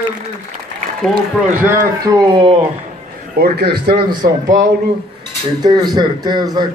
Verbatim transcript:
O projeto Orquestrando São Paulo, e tenho certeza